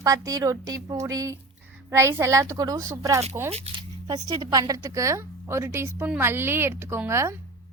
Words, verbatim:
சப்பாத்தி ரொட்டி பூரி ரைஸ் எல்லாத்துக்கூடும் சூப்பராக இருக்கும். ஃபஸ்ட்டு இது பண்ணுறதுக்கு ஒரு டீஸ்பூன் மல்லி எடுத்துக்கோங்க.